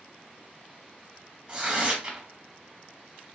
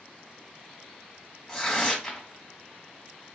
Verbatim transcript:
(no speech)